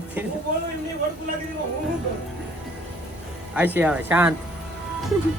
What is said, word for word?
આશી આવે શાંત